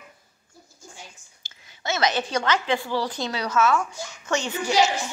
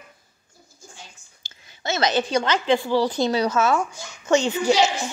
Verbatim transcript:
Thanks. Anyway, if you like this little Temu haul, please get